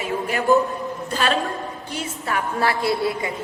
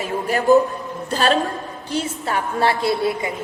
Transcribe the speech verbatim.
योग है वो धर्म की स्थापना के लिए करें।